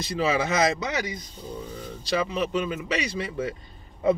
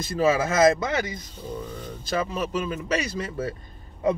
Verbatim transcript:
She know how to hide bodies or uh, chop them up, put them in the basement, but